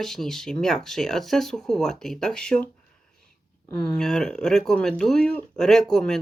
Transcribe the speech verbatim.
смачніший, м'якший, а це суховатий. Так що рекомендую, рекомендую.